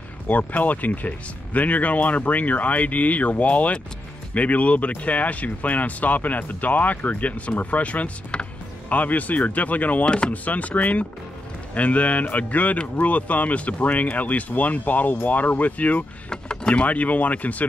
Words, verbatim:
or Pelican case. Then you're gonna wanna bring your I D, your wallet, maybe a little bit of cash if you plan on stopping at the dock or getting some refreshments. Obviously, you're definitely gonna want some sunscreen. And then a good rule of thumb is to bring at least one bottled water with you. You might even wanna consider